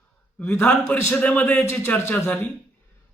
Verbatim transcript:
विधान परिषदेमध्ये याची चर्चा झाली.